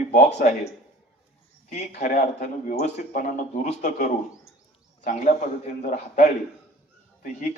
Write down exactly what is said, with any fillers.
box आहेत ती खऱ्या अर्थानं व्यवस्थितपणानं दुरुस्त करून चांगल्या पद्धतीने जर हाताळली तर ही